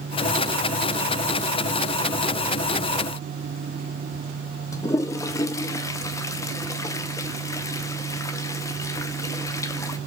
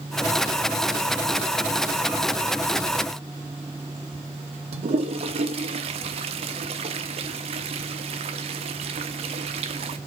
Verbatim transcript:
(no speech)